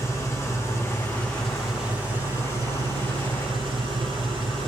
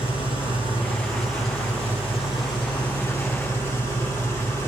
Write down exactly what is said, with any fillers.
(no speech)